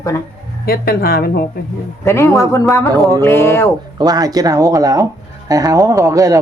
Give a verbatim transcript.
ปะนะเฮ็ดเป็นหาเป็นหกเลยก็นี่ว่าเพิ่นว่ามันออกแล้วก็ว่าหาเจ็ดหาหกกันแล้วให้หาหกมันออกเลยแล้ว